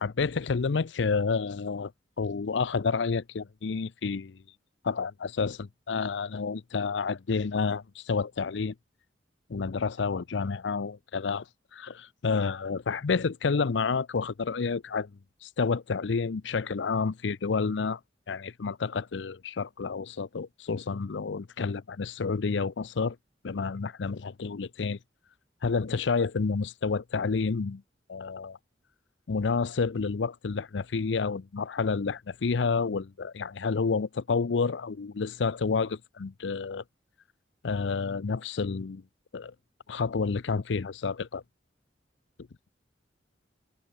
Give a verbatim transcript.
حبيت أكلمك آه، وأخذ رأيك يعني في طبعا أساس إن أنا وأنت عدينا مستوى التعليم المدرسة والجامعة وكذا. آه، فحبيت أتكلم معك وأخذ رأيك عن مستوى التعليم بشكل عام في دولنا، يعني في منطقة الشرق الأوسط، وخصوصا لو نتكلم عن السعودية ومصر بما أن احنا من هالدولتين. هل أنت شايف أن مستوى التعليم مناسب للوقت اللي احنا فيه او المرحلة اللي احنا فيها، ولا يعني هل هو متطور او لساته واقف عند آه، نفس ال- الخطوة اللي كان فيها سابقا؟